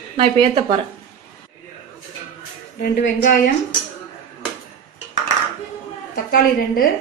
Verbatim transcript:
நான் இப்போ ஏற்ற போகிறேன். ரெண்டு வெங்காயம், தக்காளி ரெண்டு,